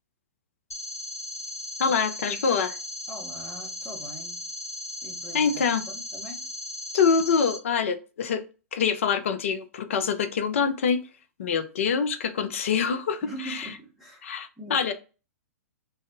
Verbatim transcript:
Olá, estás boa? Olá, estou bem. E por aí, está Então, tudo bem também? tudo. Olha, queria falar contigo por causa daquilo de ontem. Meu Deus, que aconteceu? Então, Olha,